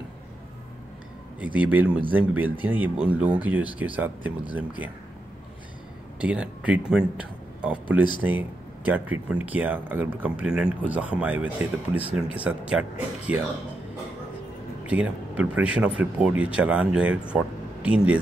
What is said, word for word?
एक तो ये बेल मुल्ज़िम की बेल थी ना, ये उन लोगों की जो इसके साथ थे मुल्ज़िम के, ठीक है ना। ट्रीटमेंट ऑफ पुलिस ने क्या ट्रीटमेंट किया, अगर कंप्लेनेंट को ज़ख्म आए हुए थे तो पुलिस ने उनके साथ क्या किया, ठीक है ना। प्रिपरेशन ऑफ रिपोर्ट, ये चालान जो है फोर्टीन डेज